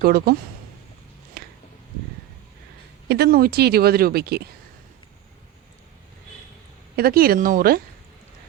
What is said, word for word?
കൊടുക്കും. ഇത് നൂറ്റി ഇരുപത് രൂപയ്ക്ക്, ഇതൊക്കെ ഇരുന്നൂറ്.